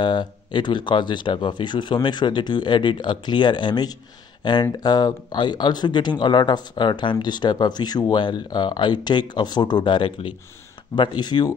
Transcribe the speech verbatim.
uh, it will cause this type of issue. So make sure that you edit a clear image. And uh, I also getting a lot of uh, time this type of issue while uh, I take a photo directly. But if you